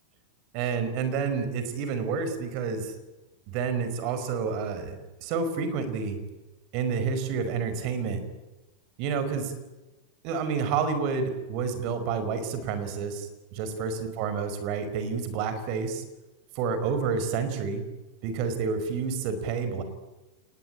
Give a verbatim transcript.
And and then it's even worse because then it's also, uh, so frequently in the history of entertainment, you know, 'cause, you know, I mean, Hollywood was built by white supremacists, just first and foremost, right? They used blackface for over a century because they refused to pay bl